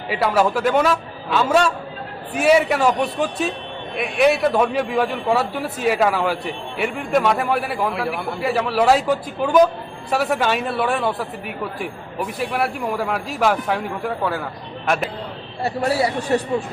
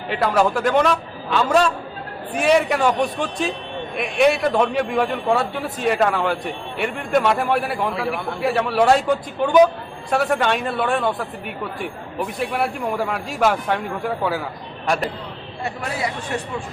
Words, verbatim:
এটা আমরা হতে দেব না। আমরা সিএর কেন অপোজ করছি, এইটা ধর্মীয় বিভাজন করার জন্য সিএটা আনা হয়েছে। এর বিরুদ্ধে মাঠে ময়দানে গণতান্ত্রিক প্রক্রিয়া যেমন লড়াই করছি করব, সাথে সাথে আইনের লড়াইও নওশাদ সিদ্দিকী করছে। অভিষেক ব্যানার্জি, মমতা ব্যানার্জি বা সায়নী ঘোষেরা করে না। একেবারেই এখন শেষ প্রশ্ন।